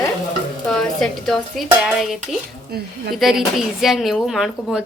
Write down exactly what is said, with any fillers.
Set dosa ತಯಾರಾಗೈತಿ. ಇದೇ ರೀತಿ ಈಸಿಯಾಗಿ ನೀವು ಮಾಡ್ಕೋಬಹುದು.